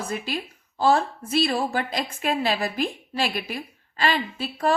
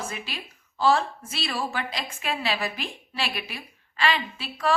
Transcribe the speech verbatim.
positive or zero, but x can never be negative, and the curve